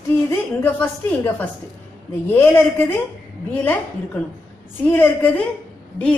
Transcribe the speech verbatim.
இது இங்க ஃபர்ஸ்ட் இங்க ஃபர்ஸ்ட் இந்த ஏல இருக்குது பில இருக்கணும், சில இருக்குது டி